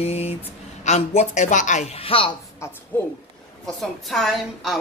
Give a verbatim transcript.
and whatever I have at home. For some time, I